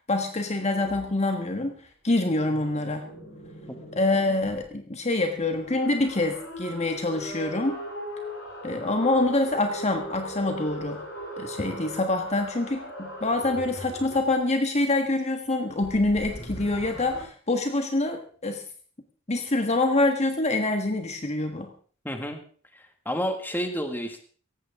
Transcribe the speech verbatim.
Başka şeyler zaten kullanmıyorum. Girmiyorum onlara. Ee, şey yapıyorum. Günde bir kez girmeye çalışıyorum. Ee, ama onu da mesela akşam, akşama doğru e, şey değil sabahtan. Çünkü bazen böyle saçma sapan ya bir şeyler görüyorsun, o gününü etkiliyor ya da boşu boşuna e, bir sürü zaman harcıyorsun ve enerjini düşürüyor bu. Hı hı. Ama şey de oluyor işte.